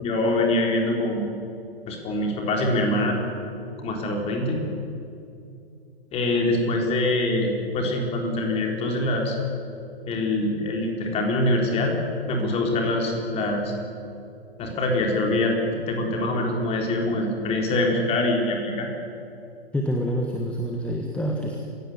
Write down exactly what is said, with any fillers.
Yo venía viviendo con, pues, con mis papás y con mi hermana como hasta los veinte. Eh, después de, pues sí, cuando terminé entonces las, el, el intercambio en la universidad, me puse a buscar las, las, las prácticas. Creo que ya te conté más o menos cómo había sido como esa experiencia de buscar y, y aplicar. Sí, tengo la noción, más o menos ahí está fresco.